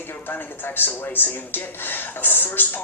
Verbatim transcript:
your panic attacks away. So you get a first part